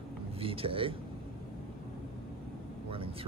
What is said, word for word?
Vitae running through.